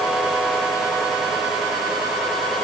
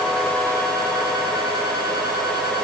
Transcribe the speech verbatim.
(no speech)